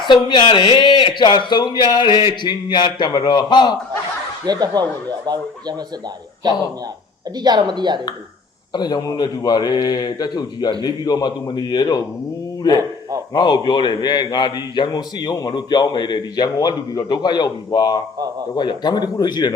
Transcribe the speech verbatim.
ဆုံးများတယ်အချဆုံးများတယ်ချင်းညာတမတော်ဟာရဲတပ်ဖွဲ့ဝင်ရဘာလို့ရမ်းစစ်တာလဲကြောက်ဆုံးများအတိအကျတော့မသိရသေးဘူးအဲ့ဒါကြောင့်မလို့လည်းတူပါတယ်တက်ချုပ်ကြီးကနေပြီးတော့မှသူမနေရတော့ဘူးတဲ့ငါ့ကိုပြောတယ်ဗျငါဒီရန်ကုန်စီရုံးငါတို့ပြောင်းမယ်တဲ့ဒီရန်ကုန်ကလူပြီးတော့ဒုက္ခရောက်ပြီကွာဒုက္ခရောက်ဒါမှမဟုတ်တခုတော့ရှိတယ်